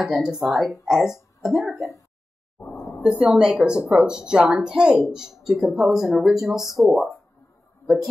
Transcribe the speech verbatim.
identified as American. The filmmakers approached John Cage to compose an original score, but